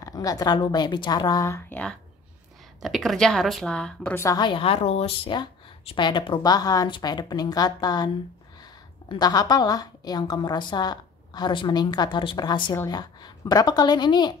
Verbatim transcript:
nggak terlalu banyak bicara ya. Tapi kerja haruslah, berusaha ya harus ya, supaya ada perubahan, supaya ada peningkatan. Entah apalah yang kamu rasa harus meningkat, harus berhasil ya. Berapa kalian ini